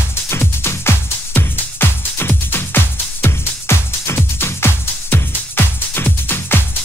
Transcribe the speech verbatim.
(no speech)